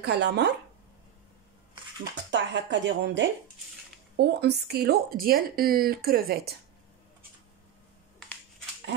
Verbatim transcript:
كالامار مقطع هكا دي غونديل، و نص كيلو ديال الكروفيت.